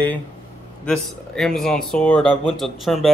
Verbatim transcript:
This Amazon sword, I went to turn back